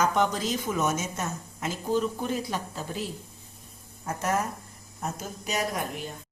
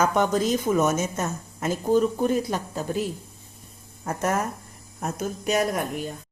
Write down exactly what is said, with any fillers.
कापां बरी फुलोन येता आनी कुरकुरीत लागता बरी। आता हातून तेल घालुया।